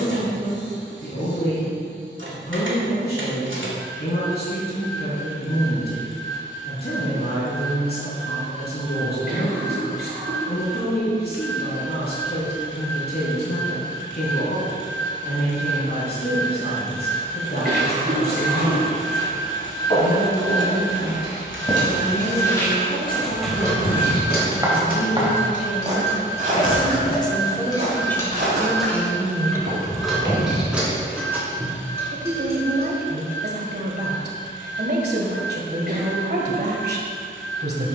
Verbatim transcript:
Remember the old lady, like a pony in the chaise, came out of the street to meet her with enmity, until they arrived within some half a dozen doors of the Marquis's house, when the pony, deceived by a glass plate under a table topper, came to a halt, and maintained by a spirit of silence that that was the house they wanted. There the pony in front, and the young lady almost a half way behind, with lean white hair, and simple and full of feature so plain and new. The young lady will like me as I go about, and make so much of me that I am quite abashed, was the